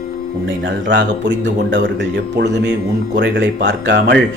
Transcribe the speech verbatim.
உன்னை நன்றாக புரிந்து கொண்டவர்கள் எப்பொழுதுமே உன் குறைகளை பார்க்காமல்